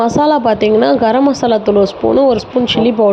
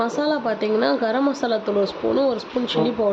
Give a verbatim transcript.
மசாலா பார்த்தீங்கன்னா கரம் மசாலா தூள் ஒரு ஸ்பூனு, ஒரு ஸ்பூன் சில்லி பவுடர்.